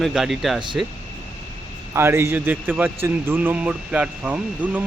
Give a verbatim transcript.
গাড়িটা আসে। আর এই যে দেখতে পাচ্ছেন দু নম্বর প্ল্যাটফর্ম, দু নম্বর